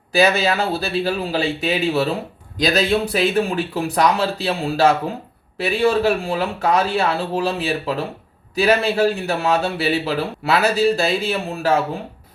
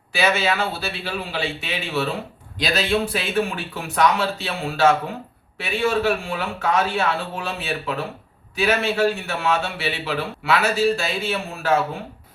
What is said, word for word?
தேவையான உதவிகள் உங்களை தேடி வரும். எதையும் செய்து முடிக்கும் சாமர்த்தியம் உண்டாகும். பெரியோர்கள் மூலம் காரிய அனுகூலம் ஏற்படும். திறமைகள் இந்த மாதம் வெளிப்படும். மனதில் தைரியம் உண்டாகும்.